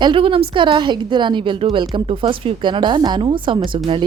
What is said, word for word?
ಎಲ್ರಿಗೂ ನಮಸ್ಕಾರ, ಹೇಗಿದ್ದೀರಾ ನೀವೆಲ್ಲರೂ? Welcome to first view Kannada. ನಾನು ಸೌಮ್ಯ ಸುಗ್ನಳ್ಳಿ.